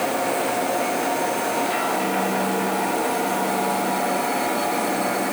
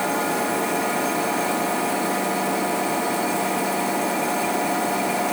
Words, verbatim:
(no speech)